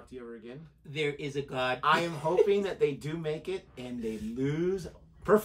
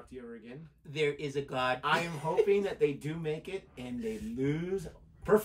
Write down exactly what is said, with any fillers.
ever again. There is a God. I am hoping that they do make it and they lose